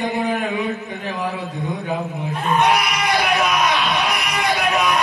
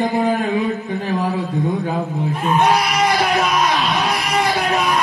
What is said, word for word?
રોજ તને મારો ધ્રુવ રામ મળશે.